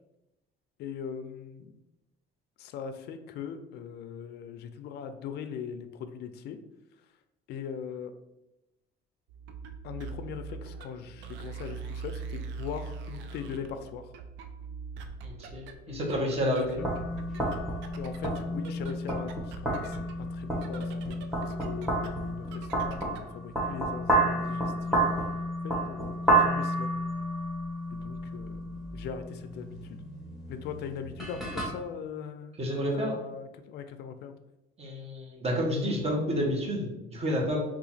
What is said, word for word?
Et euh, ça a fait que euh, j'ai toujours adoré les, les produits laitiers. Et euh, un de mes premiers réflexes quand j'ai commencé à vivre tout seul, c'était de boire une bouteille de lait par soir. Ok. Et ça t'a réussi à l'arrêter? Et en fait, oui, j'ai réussi à l'arrêter. C'est pas très bon pour la santé parce que notre estomac ne fabrique plus les enzymes digestives en fait, pour absorber cela. Et donc, euh, j'ai arrêté cette habitude. Mais toi, tu as une habitude un peu comme ça euh, Que j'aimerais faire? que, ouais, que tu aimerais perdre? Hum, Bah, comme je dis, j'ai pas beaucoup d'habitudes. Du coup, il n'y en a pas